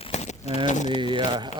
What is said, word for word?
and the uh,